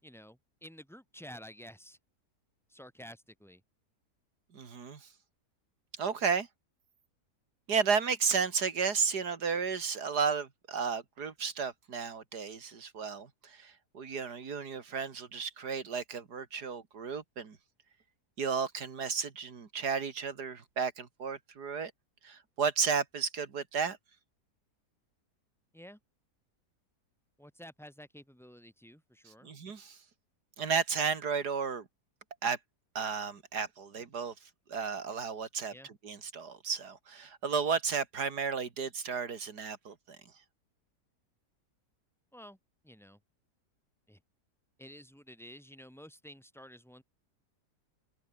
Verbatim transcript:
you know, in the group chat, I guess, sarcastically. Mm-hmm. Okay. Yeah, that makes sense, I guess. You know, there is a lot of uh, group stuff nowadays as well. Well, you know, you and your friends will just create like a virtual group and you all can message and chat each other back and forth through it. WhatsApp is good with that. Yeah. WhatsApp has that capability too, for sure. hmm And that's Android or app, um, Apple. They both uh, allow WhatsApp Yeah. to be installed. So, although WhatsApp primarily did start as an Apple thing. Well, you know, it, it is what it is. You know, most things start as one.